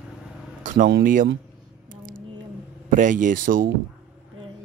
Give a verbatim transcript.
Knong niêm Pre Giêsu